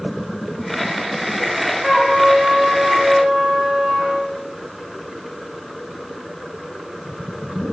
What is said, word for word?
(no speech)